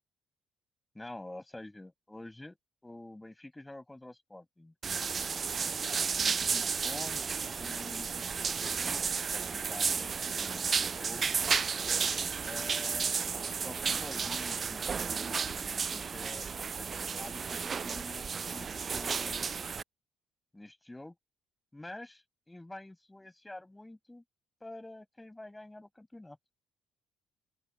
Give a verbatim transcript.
Não, ou seja, hoje o Benfica joga contra o Sporting. Temos vinte pontos, temos a vantagem uh, só que depois no neste jogo, mas vai influenciar muito para quem vai ganhar o campeonato.